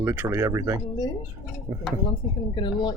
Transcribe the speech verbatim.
Literally everything. Literally everything. Well, I'm thinking I'm going to like